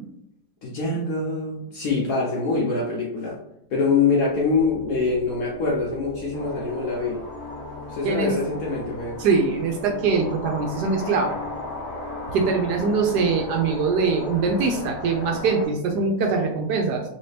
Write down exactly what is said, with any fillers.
Django. Sí, parce, muy buena película. Pero mira que mm, eh, no me acuerdo, hace muchísimos años no la vi. ¿Usted se ¿Quién la vio es? recientemente, fue? Sí, en esta que el protagonista es un esclavo, que termina haciéndose amigo de un dentista, que más que dentista es un cazarrecompensas.